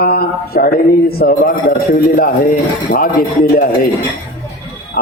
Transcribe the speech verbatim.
शाळेने सहभाग दर्शविलेला आहे, भाग घेतलेले आहे.